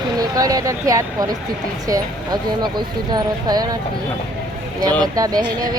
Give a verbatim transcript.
નીકળ્યા ત્યારથી આ જ પરિસ્થિતિ છે, હજુ એમાં કોઈ સુધારો થયો નથી. ને બધા બહેને